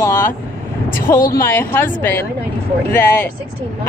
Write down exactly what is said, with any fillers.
told my husband that